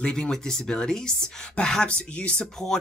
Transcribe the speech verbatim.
living with disabilities. Perhaps you support